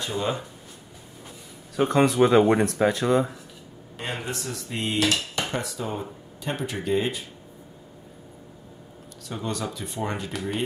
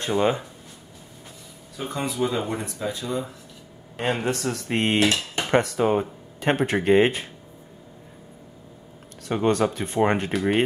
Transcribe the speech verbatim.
spatula. So it comes with a wooden spatula, and this is the Presto temperature gauge. So it goes up to four hundred degrees.